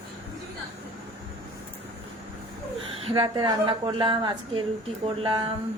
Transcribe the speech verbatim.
রাতে রান্না করলাম, আজকে রুটি করলাম,